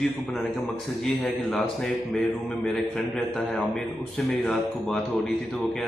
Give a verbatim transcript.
video को बनाने का मकसद ये है कि लास्ट नाइट मेरे रूम में मेरा एक फ्रेंड रहता है आमिर, उससे मेरी रात को बात हो रही थी तो वो कह